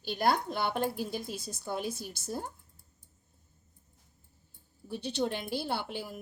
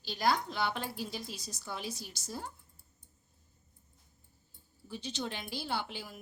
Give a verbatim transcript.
ఇలా లోపల గింజలు తీసేసుకోవాలి, సీడ్స్. గుజ్జు చూడండి లోపలే ఉంది.